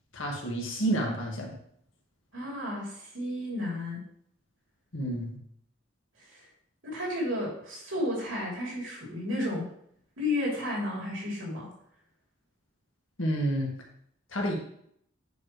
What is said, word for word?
它属于西南方向。啊，西南。嗯，那它这个素菜，它是属于那种绿叶菜呢，还是什么？嗯，它的